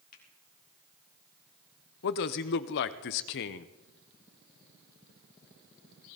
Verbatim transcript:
What does he look like, this king?